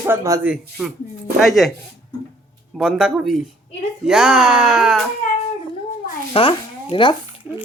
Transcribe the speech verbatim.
ভাজি এই যে বন্ধাকপি ইয়া হ্যাঁ